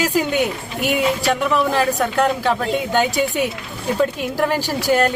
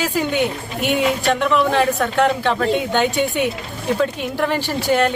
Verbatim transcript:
చేసింది ఈ చంద్రబాబు నాయుడు సర్కారం కాబట్టి దయచేసి ఇప్పటికి ఇంటర్వెన్షన్ చేయాలి.